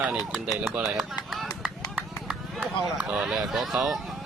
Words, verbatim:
นี่กินได้แล้วบ่อะไรครับต่อแรกก็เขา